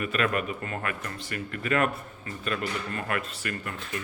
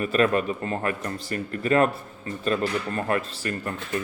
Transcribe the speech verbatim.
Не треба допомагати там всім підряд, не треба допомагати всім там, хто